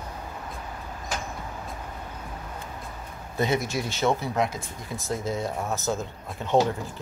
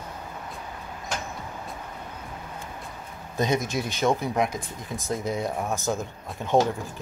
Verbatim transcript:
The heavy duty shelving brackets that you can see there are so that I can hold everything